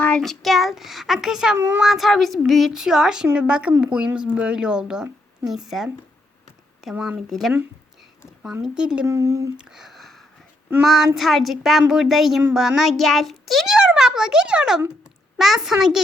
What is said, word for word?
Azıcık gel. Arkadaşlar bu mantar bizi büyütüyor. Şimdi bakın boyumuz böyle oldu. Neyse. Devam edelim. Devam edelim. Mantarcık ben buradayım, bana gel. Geliyorum abla, geliyorum. Ben sana geliyorum.